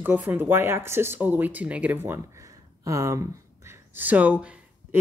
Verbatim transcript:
go from the y-axis all the way to negative one. Um, so